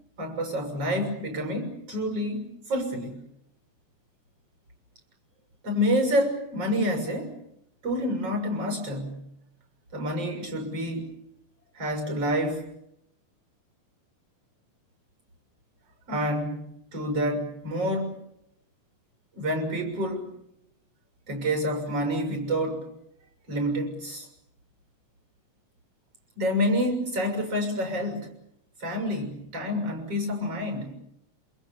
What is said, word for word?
purpose of life becoming truly fulfilling. The measure money as a tool, not a master. The money should be has to life and to that more when people the case of money without limits. There are many sacrifice to the health, family, time and peace of mind.